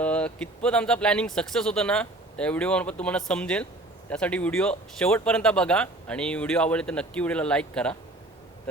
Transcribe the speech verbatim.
कितपत आमचा planning success होतं ना त्या व्हिडिओवर तुम्हाला समजेल. त्यासाठी व्हिडिओ शेवटपर्यंत बघा आणि व्हिडिओ आवडले तर नक्की व्हिडिओला लाईक करा.